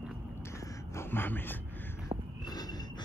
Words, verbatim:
No mames.